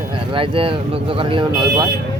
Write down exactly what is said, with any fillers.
রাইজের লোক জোগাড় হলে নয়